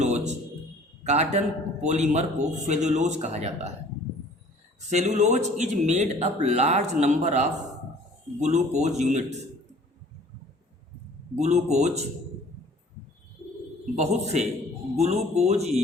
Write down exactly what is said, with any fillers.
Cellulose, cotton polymer को cellulose कहा जाता है। Cellulose is made up large number of glucose units. Glucose बहुत से ग्लूकोज